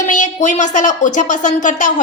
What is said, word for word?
તમે અહીંયા કોઈ મસાલા ઓછા પસંદ કરતા હોય